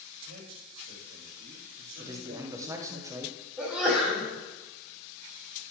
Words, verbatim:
It is the Anglo-Saxon tribe